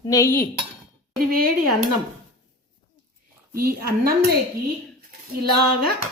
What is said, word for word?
నెయ్యి, వేడి వేడి అన్నం. ఈ అన్నంలోకి ఇలాగా